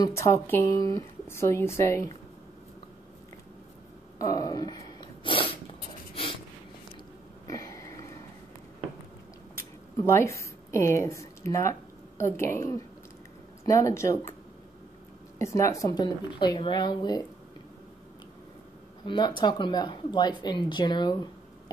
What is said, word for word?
talking, so you say, um, life is not a game. It's not a joke. It's not something to be played around with. I'm not talking about life in general.